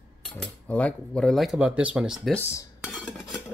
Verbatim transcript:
I like what I like about this one is this.